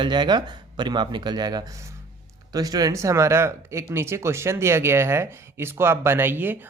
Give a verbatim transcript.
निकल जाएगा, परिमाप निकल जाएगा। तो स्टूडेंट्स हमारा एक नीचे क्वेश्चन दिया गया है, इसको आप बनाइए